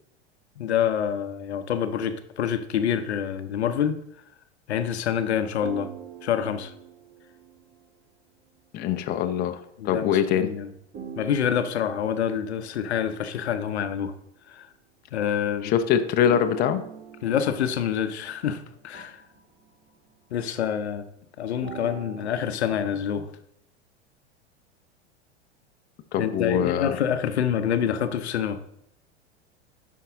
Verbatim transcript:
ده يعتبر بروجكت بروجكت كبير آه، لمارفل. هينزل السنة الجاية إن شاء الله شهر خمسة. ان شاء الله. ده طب وايه مستني تاني؟ يعني. مفيش غير ده بصراحة، هو ده ده بس الحاجة الفشيخة اللي هما يعملوها. أه. شفت التريلر بتاعه؟ للأسف لسه منزلش. لسه. أظن كمان على آخر السنة هينزلوه. طب أنت و إيه آخر آخر فيلم أجنبي دخلته في السينما؟